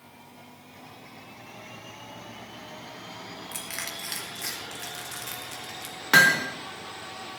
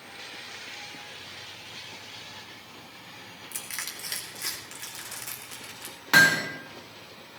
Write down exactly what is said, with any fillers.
(no speech)